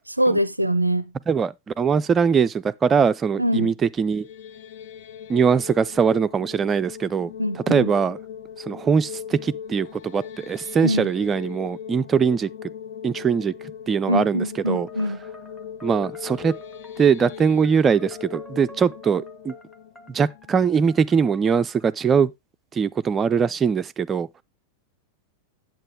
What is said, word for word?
そうですよね。例えば、ロマンスランゲージだから、その意うん。味的にニュアンスが伝わるのかもしれないですけど、うん。例えば、その本質的っていう言葉ってエッセンシャル以外にもイントリンジック、イントリンジックっていうのがあるんですけど、はい。まあ、それってラテン語由来ですけど、で、ちょっと若干意味的にもニュアンスが違うっていうこともあるらしいんですけど、